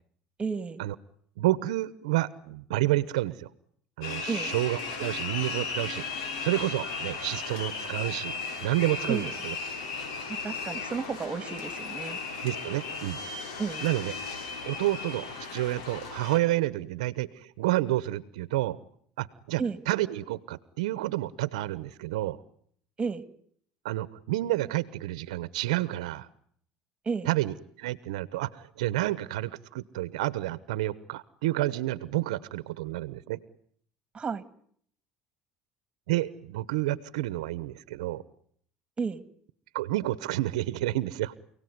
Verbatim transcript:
ええ、あの、僕はバリバリ使うんですよ。あの、ええ、生姜も使うし、ニンニクも使うし、それこそね、シソも使うし、何でも使ええ。うんですけどま、確かにその方が美味しいですよね。ですよね。うん。なええ、ので、弟と父親と母親がいない時って大体「ご飯どうする？」って言うと、あ、じゃあええ、食べに行こっかっていうことも多々あるんですけど、ええ、あの、みんなが帰ってくる時間が違うから、ええ、食べに行ってないってなると、あ、じゃあなんか軽く作っといて、後で温めよっかっていう感じになると僕が作ることになるんですね。はい、で、僕が作るのはいいんですけど、ええ。こうにこ作んなきゃいけないんですよ。